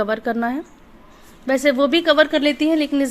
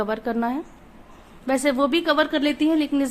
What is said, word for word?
Cover करना है। वैसे वो भी कवर कर लेती हैं, लेकिन